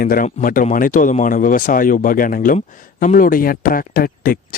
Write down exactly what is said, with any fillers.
இயந்திரம் மற்றும் அனைத்து விதமான விவசாய உபகரணங்களும் நம்மளுடைய டிராக்டர் டெக்